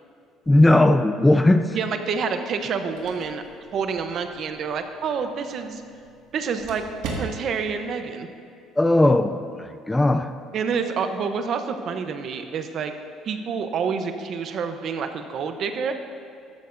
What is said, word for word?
No, what? Yeah, like they had a picture of a woman holding a monkey, and they're like, "Oh, this is this is like Prince Harry and Meghan." Oh my god. And then it's al- but what's also funny to me is like people always accuse her of being like a gold digger,